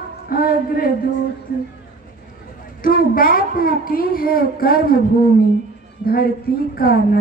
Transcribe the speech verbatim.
अग्रदूत। तू बापू की है कर्म भूमि, धरती का